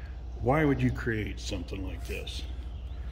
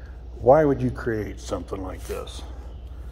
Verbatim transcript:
Why would you create something like this?